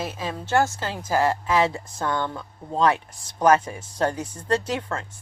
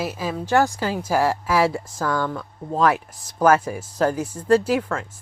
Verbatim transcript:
I am just going to add some white splatters. So this is the difference.